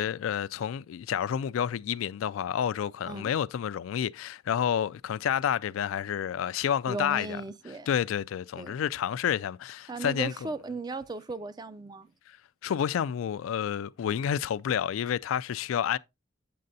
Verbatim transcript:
呃，从假如说目标是移民的话，澳洲可能没嗯，有这么容易，然后可能加拿大这边还是呃希望更容大一点儿。易一些。对对对，总之对，是尝试一下嘛，啊，那三年够。个硕，你要走硕博项目吗？硕博项目，呃，我应该是走不了，因为它是需要安。